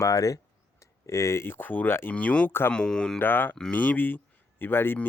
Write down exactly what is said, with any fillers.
mare, ikura imyuka munda mibi iba ari